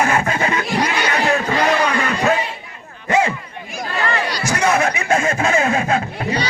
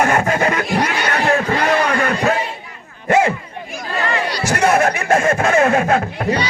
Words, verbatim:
ይናገር ተማረው አገርፈ እ ሲጋራ እንደ ተማረው አገርፈ